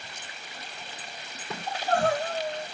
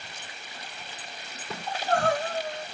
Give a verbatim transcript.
(no speech)